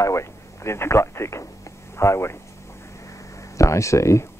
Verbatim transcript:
Highway, the Intergalactic Highway. I see.